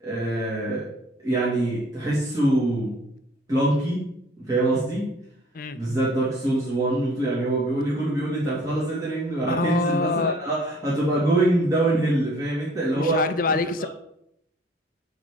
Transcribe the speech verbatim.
آآ يعني تحسّه clunky فاهم قصدي؟ إمم. بالذات Dark Souls one وtwo يعني هو بيقول لي كلّه بيقول لي: "أنت هتخلّص Elden Ring وهتنزل مثلًا آه. آه هتبقى going downhill." فاهم أنت؟ اللي مش هو هاكدب عليك الص